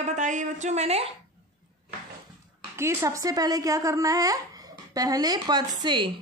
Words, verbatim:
बताइए बच्चों मैंने कि सबसे पहले क्या करना है, पहले पद से